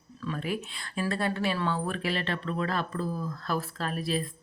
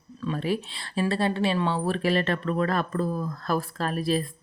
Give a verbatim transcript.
మరి. ఎందుకంటే నేను మా ఊరికి వెళ్ళేటప్పుడు కూడా అప్పుడు హౌస్ ఖాళీ చేసి